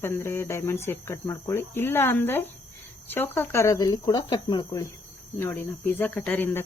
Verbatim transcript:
ಅಂದರೆ diamond shape cut ಮಾಡ್ಕೊಳ್ಳಿ, ಇಲ್ಲ ಅಂದರೆ ಚೌಕಾಕಾರದಲ್ಲಿ ಕೂಡ ಕಟ್ ಮಾಡ್ಕೊಳ್ಳಿ. ನೋಡಿ, ನಾವು ಪಿಜ್ಜಾ ಕಟರಿಂದ